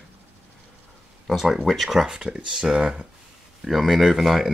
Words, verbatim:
That's like witchcraft. It's uh, you know what I mean, overnight and